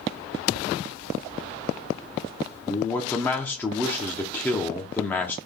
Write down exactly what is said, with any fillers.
What the master wishes to kill, the master